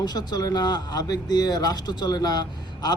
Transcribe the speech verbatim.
সংসার চলে না, আবেগ দিয়ে রাষ্ট্র চলে না।